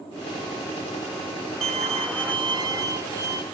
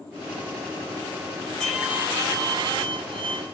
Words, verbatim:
(no speech)